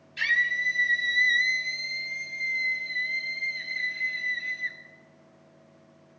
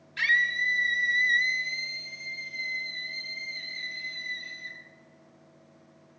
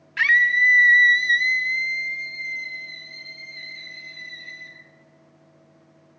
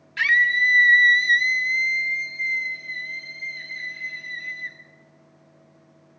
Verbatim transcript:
(no speech)